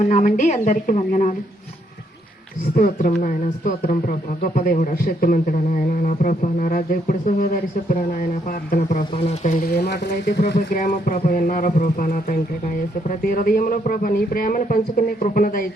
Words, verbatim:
ఉన్నామండి. అందరికీ వందనాలు. స్తోత్రం నాయన, స్తోత్రం ప్రభా. గొప్ప దేవుడు, శక్తిమంతుడు నాయన, నా ప్రభా, నా రాజ్యం ఇప్పుడు సహోదరి చెప్పిన నాయన ప్రార్థన ప్రభా, నా తండ్రి ఏ మాటలైతే ప్రభా గ్రామ ప్రభా విన్నారో ప్రభా, నా తండ్రి నా యేసు ప్రతి హృదయంలో ప్రభా నీ ప్రేమను పంచుకునే కృపణ దయచేయండి.